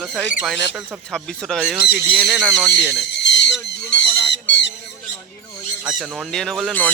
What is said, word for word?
Side pineapple সব ছাব্বিশশো টাকা। এগুলো কি ডিএনএ না নন ডিএনএ? আচ্ছা নন ডিএনএ বললে নন